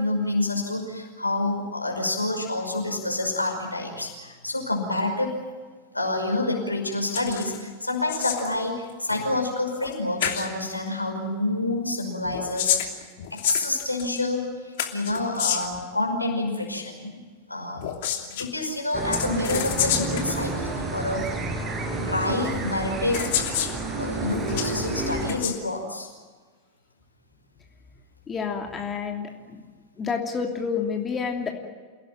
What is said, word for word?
brings us to how uh, research also discusses archetypes. So comparative, uh, you know, literature studies sometimes apply psychological frameworks to understand how the mood symbolizes existential, you know, uh, content inflation. Uh, because you know, mood uh, drive narrative as it was. Yeah, and that's so true. Maybe, and